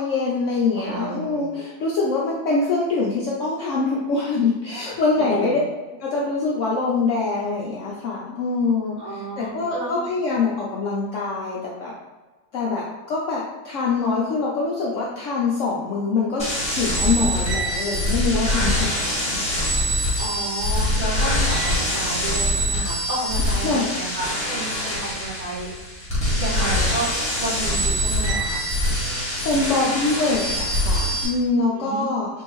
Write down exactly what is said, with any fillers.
เย็น ไรอย่างเงี้ย เออ รู้สึกว่ามันเป็นเครื่องดื่มที่จะต้องทานทุก วัน วันไหนไม่ได้ก็จะรู้สึกว่าลมแดง อะไรอย่างเงี้ยค่ะ เออ อ๋อ แต่ก็ แล้ว ก็พยายามแบบออกกำลังกาย แต่แบบ แต่แบบก็แบบทานน้อย คือเราก็รู้สึกว่าทาน สอง มื้อมันก็ถือว่าน้อยแล้ว อะไรอย่างเงี้ย ไม่รู้ว่าทานกี่ อ๋อ แล้วก็มีออกกำลังกายด้วยใช่ไหมคะ? ออกกำลังกายแบบไหนอะคะ? เป็น เป็นออกกำลังกายยังไง? แล้วก็วันหนึ่งกี่ชั่วโมงอะคะ? เป็นบอดีเวตอะค่ะ อืม แล้วก็ อืม